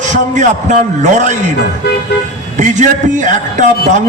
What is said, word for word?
সঙ্গে আপনার লড়াই নয়। বিজেপি একটা বাংলা